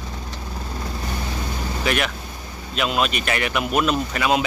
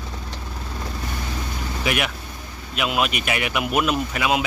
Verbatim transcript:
Ok chưa? Dòng nó chỉ chạy được tầm bốn phẩy năm